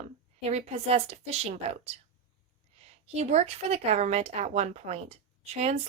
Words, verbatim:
a repossessed fishing boat. He worked for the government at one point, translating